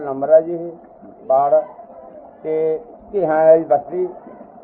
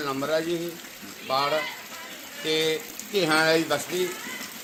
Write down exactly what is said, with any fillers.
number ਹੈ ਜੀ ਬਾੜ ਤੇ ਢੇਹਾਂ ਵਾਲੀ ਬਸਤੀ